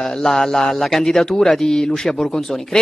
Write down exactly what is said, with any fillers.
la, la, la candidatura di Lucia Borgonzoni.